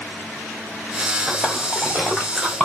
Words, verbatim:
(no speech)